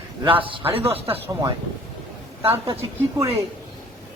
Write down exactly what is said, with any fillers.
রাত সাড়ে দশটার সময় তার কাছে কি করে